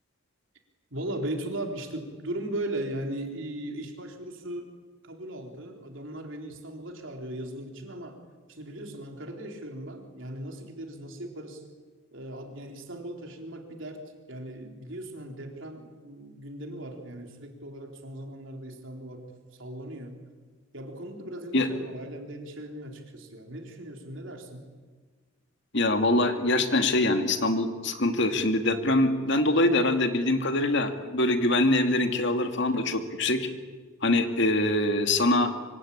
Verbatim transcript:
Valla Beytullah işte durum böyle yani e, iş başvurusu kabul aldı. Adamlar beni İstanbul'a çağırıyor yazılım için ama şimdi biliyorsun Ankara'da yaşıyorum ben. Yani nasıl gideriz, nasıl yaparız? Ee, yani İstanbul'a taşınmak bir dert. Yani biliyorsun hani deprem gündemi var. Yani sürekli olarak son zamanlarda İstanbul aktif sallanıyor. Ya bu konuda biraz Ya, endişe var. Ailem de endişeleniyor açıkçası ya. Ne düşünüyorsun, ne dersin? ya vallahi gerçekten şey yani İstanbul sıkıntı. Şimdi depremden dolayı da herhalde bildiğim kadarıyla böyle güvenli evlerin kiraları falan da çok yüksek. Hani eee, sana